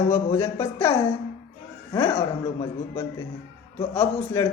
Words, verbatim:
हुआ भोजन पचता है, हैं और हम लोग मजबूत बनते हैं। तो अब उस लड़के